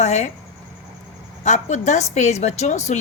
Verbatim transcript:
है। आपको दस पेज बच्चों